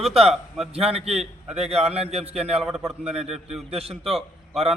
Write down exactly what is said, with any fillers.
యువత మద్యానికి అదే ఆన్లైన్ గేమ్స్కి అన్ని అలవాటు పడుతుందనే ఉద్దేశంతో వారు